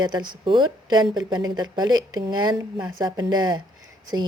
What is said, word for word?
tersebut dan berbanding terbalik dengan massa benda. Sehingga